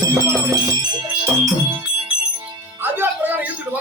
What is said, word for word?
அது